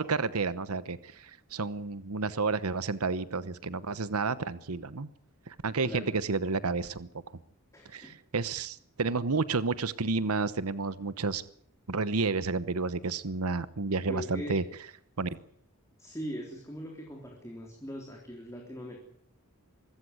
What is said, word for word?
carretera, ¿no? O sea que son unas horas que vas sentaditos y es que no haces nada, tranquilo, ¿no? Aunque hay gente que sí le duele la cabeza un poco. Es, tenemos muchos, muchos climas, tenemos muchos relieves acá en Perú, así que es una- un viaje Creo bastante que bonito. sí, eso es como lo que compartimos los, aquí los latinoamericanos.